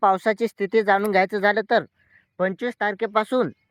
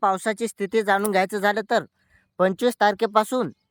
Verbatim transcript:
पावसाची स्थिती जाणून घ्यायचं झालं तर पंचवीस तारखेपासून